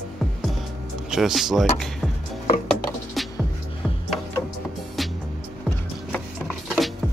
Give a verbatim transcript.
Just like